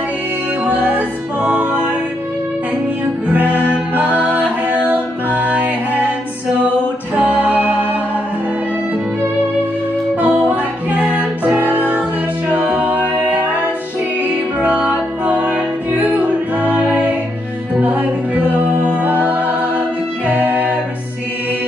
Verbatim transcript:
He was born, and your grandma held my hand so tight. Oh, I can't tell the joy as she brought forth new life by the glow